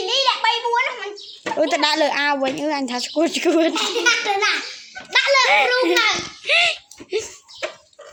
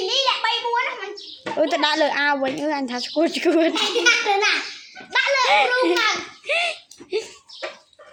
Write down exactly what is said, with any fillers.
นี่แหละใบบัวนะมันเออแต่đã lời ao với những anh tháo school school đã lời đã lời luôn